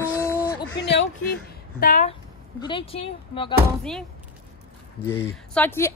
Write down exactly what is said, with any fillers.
O, o pneu que tá direitinho, meu galãozinho. E aí? Só que